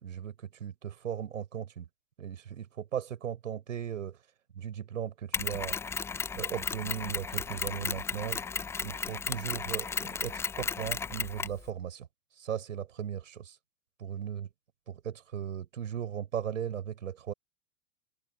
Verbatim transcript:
Je veux que tu te formes en continu. Et il ne faut pas se contenter euh, du diplôme que tu as euh, obtenu il y a quelques années maintenant. Il faut toujours euh, être au point au niveau de la formation. Ça, c'est la première chose. Pour, une, pour être euh, toujours en parallèle avec la croissance.